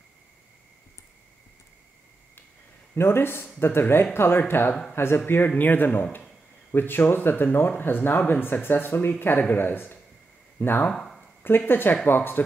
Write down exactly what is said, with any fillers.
Notice that the red color tab has appeared near the note, which shows that the note has now been successfully categorized. Now, click the checkbox to